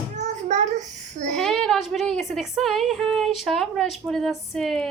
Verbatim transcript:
Raspberry হয়ে গেছে, দেখছো? হাই হাই, সব রস পড়ে যাচ্ছে।